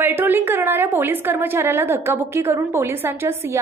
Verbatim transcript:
patrolling करणाऱ्या police कर्मचाऱ्याला धक्काबुक्की करून पोलिसांच्या